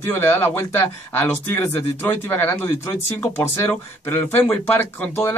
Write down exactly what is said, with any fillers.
Le da la vuelta a los Tigres de Detroit, iba ganando Detroit cinco por cero, pero el Fenway Park con todo el